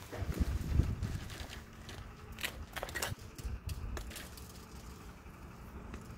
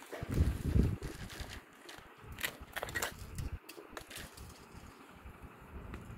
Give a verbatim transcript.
(no speech)